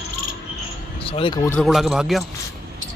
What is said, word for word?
सारे कबूतर को उड़ा के भाग गया।